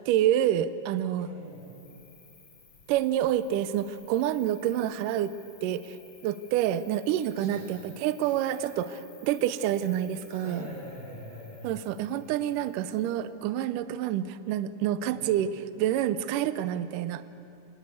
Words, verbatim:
ていうあの点において、そのごまんろくまん払うってのってなんかいいのかなってやっぱり抵抗がちょっと出てきちゃうじゃないですか。そうそう、え本当になんかそのごまんろくまんなんの価値分使えるかなみたいな